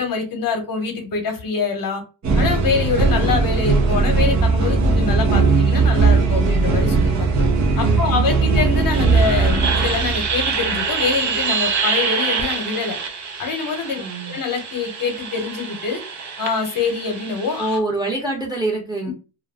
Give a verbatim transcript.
வரைக்கும் தான் இருக்கும். வீட்டுக்கு போயிட்டா ஃப்ரீ ஆயிரலாம். ஆனா வேலையோட நல்லா வேலை இருக்கும். ஆனா வேலை பார்க்கும்போது கொஞ்சம் நல்லா பார்த்துட்டீங்கன்னா நல்லாருக்கும் அப்படின்ற மாரி சொல்லிருக்காங்க. அப்போ அவர்கிட்ட இருந்து நாங்க அந்த இதெல்லாம் நாங்க கேட்டு தெரிஞ்சுட்டோம். வேலைய விட்டு நாங்க பழைய வேலைய வந்து நாங்க விடல. அப்படின்னும்போது அந்த நல்லா கே கேட்டு தெரிஞ்சுக்கிட்டு, ஆ சரி அப்படின்னவும், ஆ ஒரு வழிகாட்டுதல் இருக்கு.